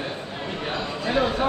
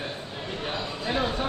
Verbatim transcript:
Hello, sir.